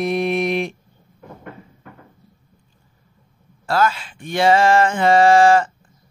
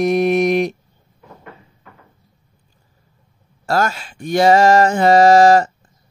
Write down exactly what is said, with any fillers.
أحياها